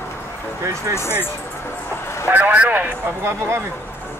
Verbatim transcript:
Fez, fez, fez. Alô, alô. Vamos, vamos, vamos.